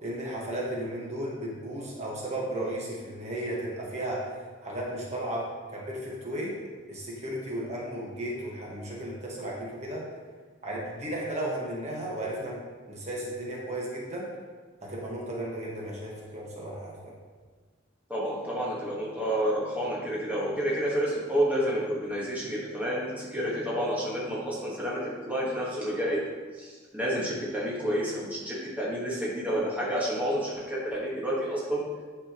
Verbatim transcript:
لان الحفلات اليومين دول بتبوظ، او سبب رئيسي في ان هي تبقى فيها حاجات مش طالعه كبيرفكت واي، السكيورتي والامن والجيت والمشاكل اللي بتحصل على الجيت وكده. يعني دي احنا لو هندلناها وعرفنا نسيس الدنيا كويس جدا هتبقى نقطه جامده جدا. انا شايف كده بصراحه يعني. طبعا طبعا هتبقى نقطة رخامة كده كده، وكده كده فيرست اوف اول لازم الاورجنايزيشن يبقى تمام سكيورتي طبعا عشان نضمن اصلا سلامة الكلاينت نفسه اللي جاي. لازم شركة تأمين كويسة، مش شركة تأمين لسه جديدة ولا حاجة، عشان معظم شركات التأمين دلوقتي اصلا